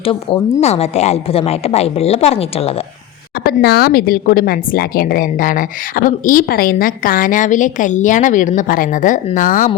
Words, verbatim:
ഏറ്റവും ഒന്നാമത്തെ അത്ഭുതമായിട്ട് ബൈബിളിൽ പറഞ്ഞിട്ടുള്ളത്. അപ്പം നാം ഇതിൽ കൂടി മനസ്സിലാക്കേണ്ടത് എന്താണ്? അപ്പം ഈ പറയുന്ന കാനാവിലെ കല്യാണ വീടെന്ന് പറയുന്നത് നാമും